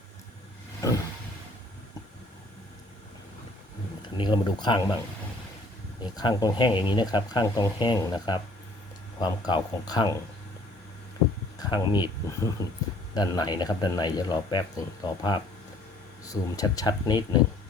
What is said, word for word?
อันนี้เรามาดูข้างบ้างนี่ข้างต้องแห้งอย่างนี้นะครับข้างต้องแห้งนะครับความเก่าของข้างข้างมีด ด้านในนะครับด้านในจะรอแป๊บหนึ่งรอภาพซูมชัดๆนิดหนึ่ง